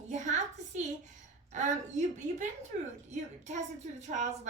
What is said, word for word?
You have to see, um, you, you've been through, you've tested through the trials of life.